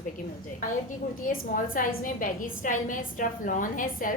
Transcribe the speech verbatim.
रुपए की मिल जाएगी। आयर की कुर्ती है, स्मॉल साइज में, बैगी स्टाइल में, स्टफ लॉन है, सेल्फ